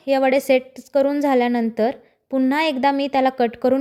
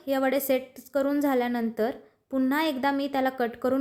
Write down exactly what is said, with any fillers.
हे वडे सेट करून झाल्यानंतर पुन्हा एकदा मी त्याला कट करून